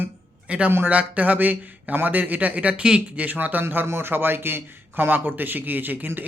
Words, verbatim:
এটা মনে রাখতে হবে আমাদের, এটা এটা ঠিক যে সনাতন ধর্ম সবাইকে ক্ষমা করতে শিখিয়েছে, কিন্তু